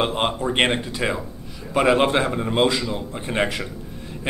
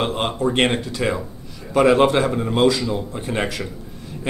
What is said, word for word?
uh, organic detail, but I'd love to have an emotional uh, connection.